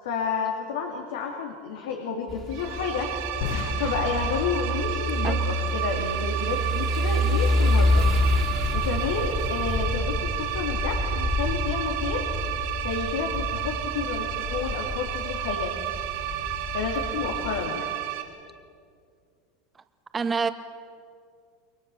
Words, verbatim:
فطبعا انت عارفه الحقيقه ما بيكفيش الحاجه، فبقى يعملوا مش في المطبخ كده البلاد دي كده مش في المطبخ. وكمان آه، تقدري السفره من تحت تخلي فيها مكان زي كده تحطي فيه التليفون او تحطي فيه حاجه يعني. ده انا شفته مؤخرا. انا